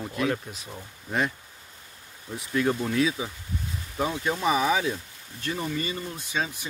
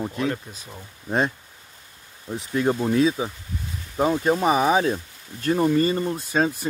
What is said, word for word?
Aqui, olha, pessoal, né? Olha a espiga bonita. Então aqui é uma área de no mínimo cento e cinquenta